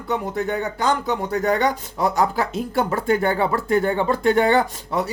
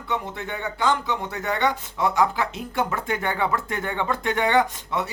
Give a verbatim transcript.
कम होते जाएगा, काम कम होते जाएगा और आपका इनकम बढ़ते जाएगा बढ़ते जाएगा बढ़ते जाएगा और